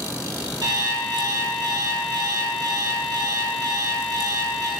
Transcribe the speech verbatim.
(no speech)